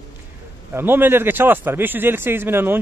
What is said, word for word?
номерлерге чабасыздар. беш жүз элүү сегиз менен он